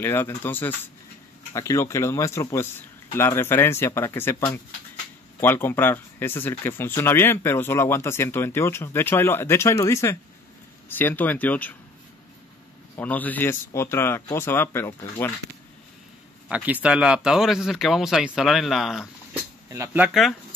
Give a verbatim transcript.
Entonces aquí lo que les muestro, pues la referencia para que sepan cuál comprar. Ese es el que funciona bien, pero solo aguanta ciento veintiocho. De hecho ahí lo, de hecho ahí lo dice, ciento veintiocho. O no sé si es otra cosa, ¿va? Pero pues bueno, aquí está el adaptador. Ese es el que vamos a instalar en la, en la placa.